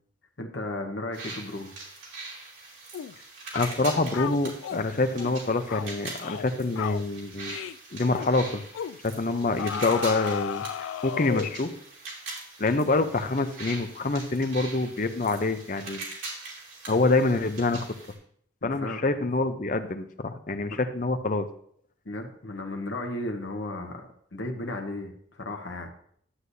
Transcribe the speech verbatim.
انت من رايك ايه في برونو؟ انا بصراحه برونو، انا شايف ان هو خلاص يعني. انا شايف ان دي مرحله وخلص. شايف ان هم يبداوا بقى، ممكن يمشوه، لانه بقاله بتاع خمس سنين، وفي خمس سنين برضه بيبنوا عليه يعني. هو دايما اللي بيبني على الخطه. فانا مش فعلا. شايف ان هو بيقدم بصراحه، يعني مش شايف ان هو خلاص. لا، انا من رايي ان هو ده يتبني عليه بصراحه يعني.